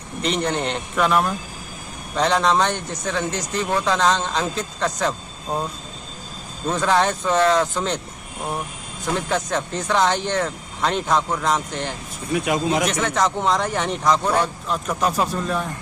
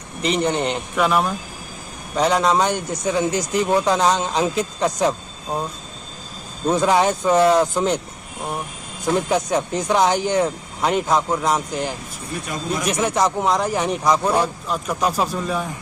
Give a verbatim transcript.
तीन जने हैं। क्या नाम है? पहला नाम है जिससे रंजिश थी वो था नाम अंकित कश्यप, और दूसरा है सुमित और सुमित कश्यप, तीसरा है ये हनी ठाकुर नाम से है जिसने चाकू मारा, ये हनी ठाकुर है। आज कप्तान साहब से मिलने आए हैं।